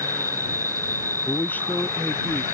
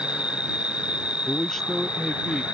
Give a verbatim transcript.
Who is still A P?